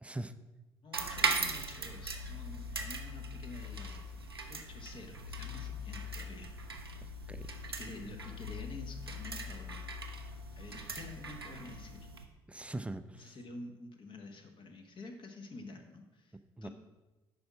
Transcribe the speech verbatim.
No, assolutamente questo. Sono non applicherei questo sera perché non so niente da dire. Ok. Chiede, lo chiede all'inizio, non stavo. Avere tempo para me decir. Sería un, un primero deseo para mí. Sería casi similar, ¿no?